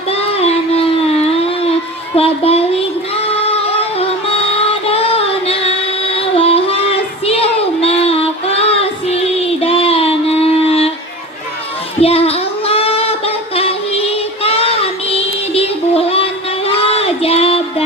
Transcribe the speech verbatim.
Ya Allah, berkahi kami di bulan Rajab.